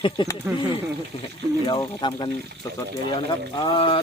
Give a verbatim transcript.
เราทำกันสดๆเดียวๆนะครับ